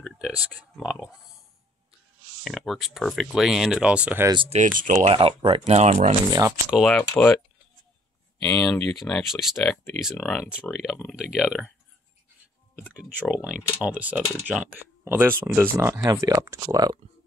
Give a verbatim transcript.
disc model. And it works perfectly, and it also has digital out. Right now I'm running the optical output, and you can actually stack these and run three of them together with the control link and all this other junk. Well, this one does not have the optical out.